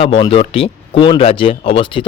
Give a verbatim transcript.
বন্দরটি কোন রাজ্যে অবস্থিত?